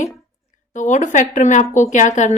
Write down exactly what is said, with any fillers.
तो odd factor में आपको क्या करना